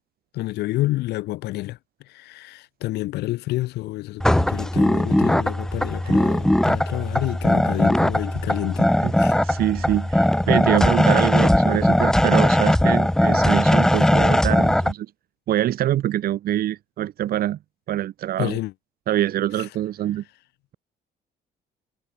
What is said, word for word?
Donde yo vivo, el agua panela. También para el frío, eso, eso es bueno. Yo ahorita iba literalmente agua panela para, para trabajar y quedó cayendo como ahí caliente. Sí, sí. Ve, te iba a preguntar algo sobre eso, pero pero sabes que eh, se nos un poco tarde, entonces voy a alistarme porque tengo que ir ahorita para, para el trabajo. Vale, Sabía hacer otras cosas antes.